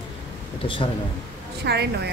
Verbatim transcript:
এটা সাড়ে নয় সাড়ে নয়